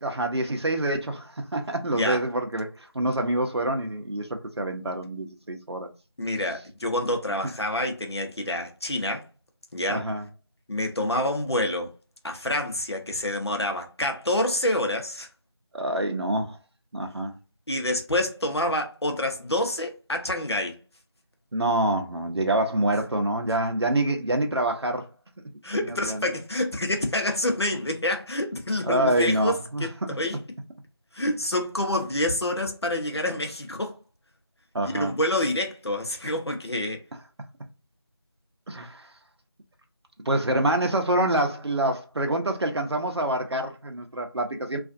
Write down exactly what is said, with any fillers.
Ajá, dieciséis de hecho. Los Ya. sé porque unos amigos fueron y, y es lo que se aventaron, dieciséis horas. Mira, yo cuando trabajaba y tenía que ir a China, ¿ya? Ajá. Me tomaba un vuelo a Francia que se demoraba catorce horas Ay, no. Ajá. y después tomaba otras doce a Shanghái. No, no, llegabas muerto, ¿no? Ya, ya ni, ya ni trabajar tenías Entonces, para ganas. que, para que te hagas una idea de lo Ay, no. lejos que estoy, son como diez horas para llegar a México y en un Ajá. vuelo directo, así como que... Pues Germán, esas fueron las, las preguntas que alcanzamos a abarcar en nuestra plática. Siem-